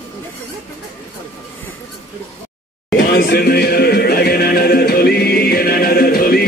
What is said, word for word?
Once in a year, again another holy, and another holy.